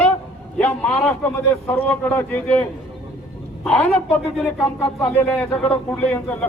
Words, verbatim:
या महाराष्ट्रामध्ये सर्वकडे जे जे भयानक पद्धतीने कामकाज चाललेलं आहे याच्याकडे कुठले यांचं